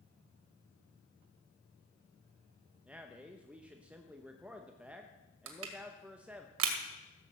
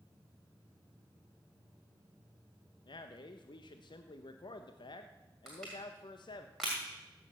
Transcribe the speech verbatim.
Nowadays, we should simply record the fact and look out for a seven.